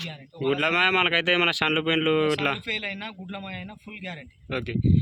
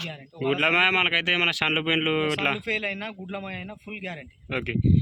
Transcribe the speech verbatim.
గుడ్లమాయ మనకైతే మన షన్లు పెండ్లు ఇట్లా ఫెయిల్ అయినా గుడ్లమాయ అయినా ఫుల్ గ్యారెంటీ. ఓకే.